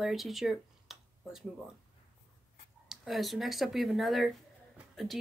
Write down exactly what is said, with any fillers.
Larry teacher. Let's move on. Alright, so next up we have another Adidas